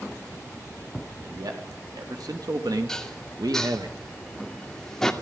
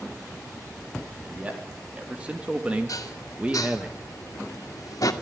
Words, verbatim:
Yep, ever since opening, we have